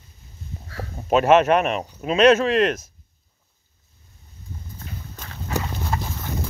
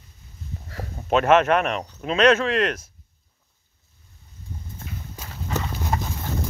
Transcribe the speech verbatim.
Não pode rajar não. No meio, juiz!